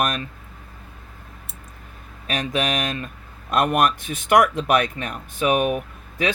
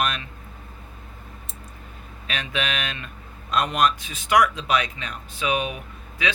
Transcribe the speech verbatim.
on, and then I want to start the bike now. So this